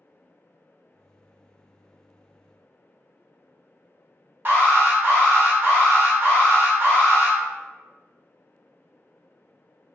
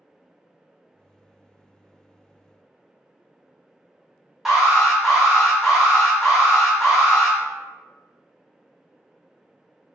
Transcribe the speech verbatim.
(no speech)